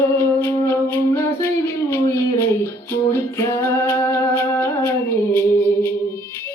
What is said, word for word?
உயிரை கொடுத்தானே